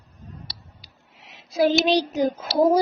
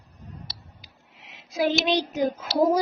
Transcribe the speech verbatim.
So you need the coolest